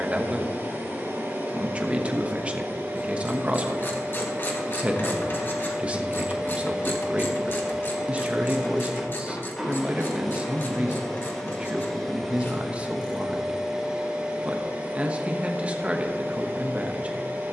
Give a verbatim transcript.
That loop. I want you to read two effects there. Okay, so I'm crosswise. Head down. Disengage yourself with great grip. These charity voices. There might have been some reason that you're opening his eyes so wide. But as he had discarded the coat and badge,